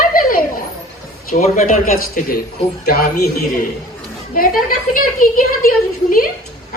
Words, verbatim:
চোর বেটার কাছ থেকে খুব দামি হিরে। বেটার কাছ থেকে কি কি হাতি আছে শুনি?